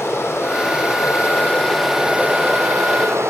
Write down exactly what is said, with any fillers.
(no speech)